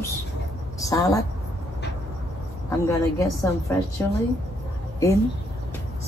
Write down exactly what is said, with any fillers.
salad. I'm gonna get some fresh chili in